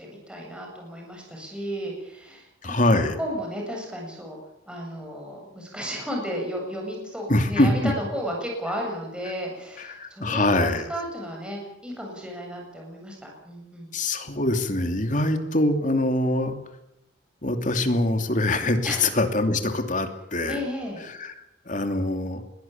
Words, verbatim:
てみたいなと思いましたし、はい。本もね、確かにそう、あの、難しい本でよ読みそうね、やみたの本は結構あるので、それをはい。使うっていうのはね、いいかもしれないなって思いました。うんうん。そうですね、意外とあの、私もそれ実は試したことあっええて、ええ。あの